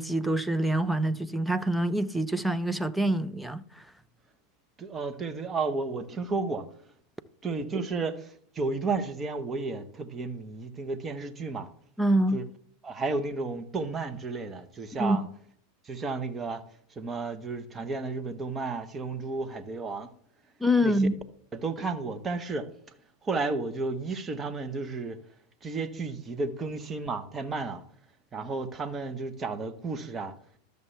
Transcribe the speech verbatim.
集都是连环的剧情，它可能一集就像一个小电影一样。对，呃，对对啊，我我听说过，对，就是有一段时间我也特别迷这个电视剧嘛，就嗯是呃还有那种动漫之类的，就嗯像就像那个什么，就是常见的日本动漫啊，《七龙珠》《海贼王》那些嗯都看过，但是后来我就一是他们就是这些剧集的更新嘛太慢了，然后他们就是讲的故事啊。